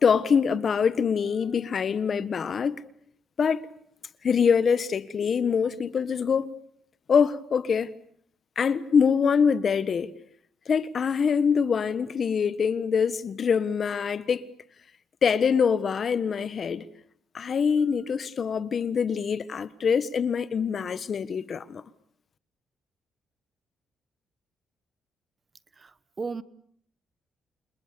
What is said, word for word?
talking about me behind my back. But realistically, most people just go, oh, okay, and move on with their day. Like, I am the one creating this dramatic telenova in my head. I need to stop being the lead actress in my imaginary drama. Oh